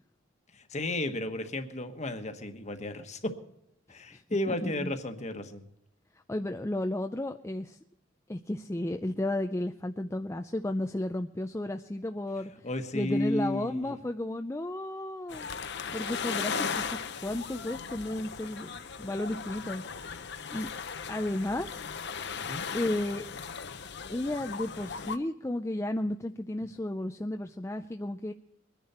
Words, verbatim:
Sí, pero por ejemplo, bueno, ya sí, igual tienes razón. Igual tienes razón, tienes razón. Oye, pero lo, lo otro es, es que sí, el tema de que le faltan dos brazos y cuando se le rompió su bracito por Hoy detener la bomba sí. fue como, no, porque esos brazos, quizás, ¿cuánto cuestan? Deben ser valor infinito. Y además, eh, ella de por sí como que ya nos muestran que tiene su evolución de personaje, como que